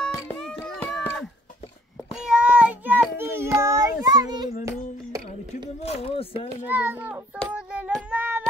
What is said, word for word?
سر منم ارکب ما سر منم